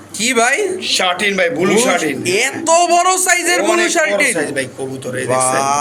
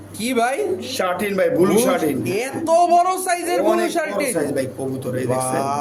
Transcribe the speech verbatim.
কি ভাই শার্টিন ভাই ব্লু শার্টিন এত বড় সাইজের ব্লু শার্টিন সাইজ ভাই কবুতর এই দেখছেন